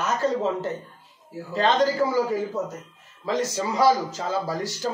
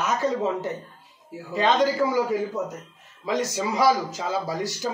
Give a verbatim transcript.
ఆకలి కొంటాయి, పేదరికంలోకి వెళ్ళిపోతాయి. మళ్ళీ సింహాలు చాలా బలిష్టం